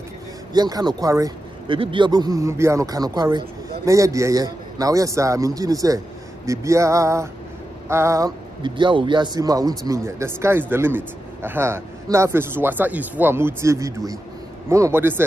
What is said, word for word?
yen kanokware maybe be able to be an okanokware na ye de na we say minji ni say bibia ah bibia wo wiase mu a untimi nye the sky is the limit aha na face so wasa is for amutie video yi mo mo body say